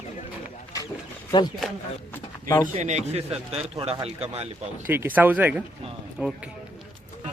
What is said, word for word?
चल पाऊस एकशे सत्तर, थोडा हलका माल पाऊस. ठीक आहे, साऊज आहे का? ओके.